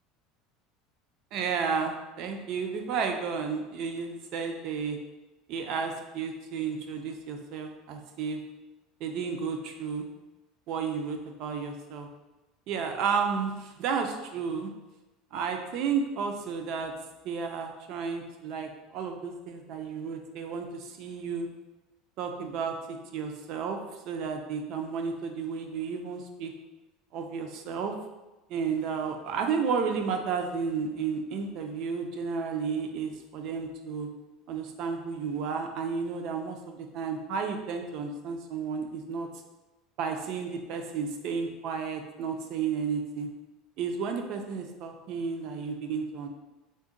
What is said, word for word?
Yeah, thank you. Before I go on, you, you said they he asked you to introduce yourself as if they didn't go through what you wrote about yourself. Yeah, um, that's true. I think also that they are trying to like all of those things that you wrote. They want to see you talk about it yourself so that they can monitor the way you even speak of yourself. And uh, I think what really matters in, in interview generally is for them to understand who you are. And you know that most of the time, how you tend to understand someone is not by seeing the person staying quiet, not saying anything. Is when the person is talking that you begin to understand.